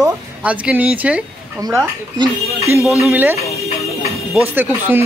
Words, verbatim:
তো আজকে নিয়েছে আমরা তিন তিন বন্ধু মিলে বসতে খুব সুন্দর